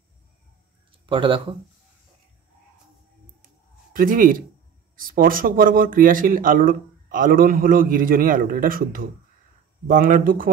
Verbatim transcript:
পরেরটা দেখো, পৃথিবীর স্পর্শক বরাবর ক্রিয়াশীল আলোড়ন আলোড়ন হলো গিরিজনীয় আলোড়ন। এটা শুদ্ধ। বাংলার দুঃখ